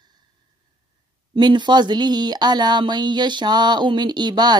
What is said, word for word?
min fadlihi ala man yasha'u min ibadihi